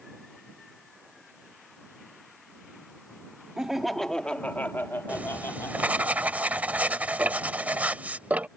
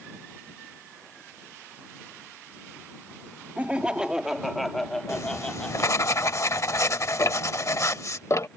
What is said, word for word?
(no speech)